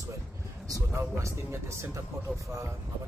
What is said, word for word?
well. So now we are staying at the center court of uh,